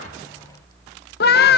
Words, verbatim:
Wow!